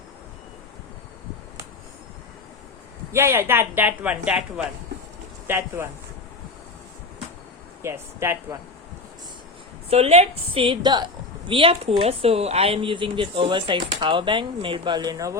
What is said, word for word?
Yeah, yeah, that that one, that one, that one. Yes, that one. So let's see the we are poor, so I am using this oversized power bank made by Lenovo.